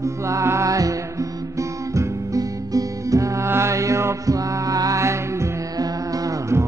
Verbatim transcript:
flying, now you're flying.